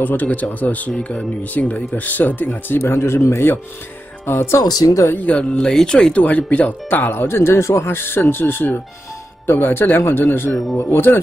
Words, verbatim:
都说这个角色是一个女性的一个设定啊，基本上就是没有。呃，造型的一个累赘度还是比较大了，认真说，它甚至是，对不对？这两款真的是我我真的。